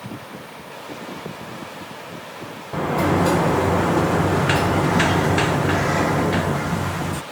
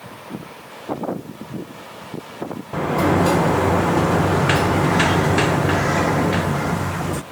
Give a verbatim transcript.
(no speech)